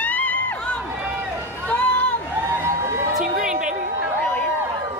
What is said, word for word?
Team Green, baby. Not really.